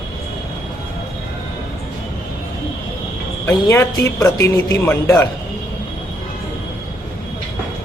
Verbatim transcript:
અહીંયાથી પ્રતિનિધિ મંડળ